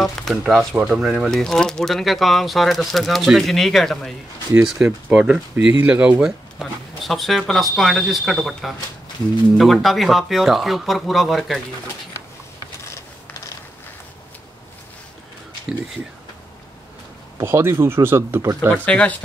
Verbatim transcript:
Contrast bottom रहने वाली है और वुडन का काम सारा टस्सर काम बड़ा यूनिक आइटम है ये ये इसके बॉर्डर यही लगा हुआ है। सबसे प्लस पॉइंट है इसका दुपट्टा, दुपट्टा भी हाफ पे और के ऊपर पूरा वर्क है जी। ये देखिए बहुत ही खूबसूरत सा दुपट्टा है।